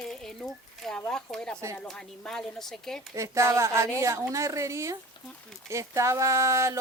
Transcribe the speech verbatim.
en un, abajo era para sí. los animales, no sé qué. Estaba, había una herrería, uh -uh. estaba...